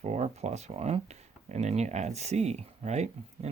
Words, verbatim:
four plus one, and then you add c, right? And